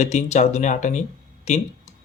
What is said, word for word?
तीन, चार दुने आठ आणि तीन